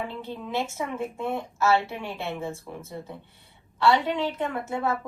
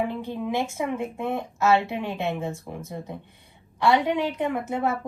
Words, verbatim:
की नेक्स्ट हम देखते हैं अल्टरनेट एंगल्स कौन से होते हैं। अल्टरनेट का मतलब आपको